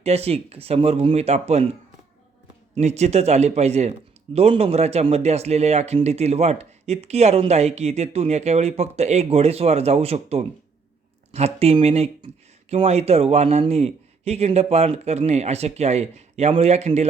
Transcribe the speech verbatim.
ऐतिहासिक समरभूमीत आपण निश्चितच आले पाहिजे. दोन डोंगराच्या मध्ये असलेल्या या खिंडीतील वाट इतकी अरुंद आहे की तेथून एकावेळी फक्त एक घोडेस्वार जाऊ शकतो. हत्ती, मेणे किंवा इतर वाहनांनी ही खिंड पार करणे अशक्य आहे. यामुळे या खिंडीला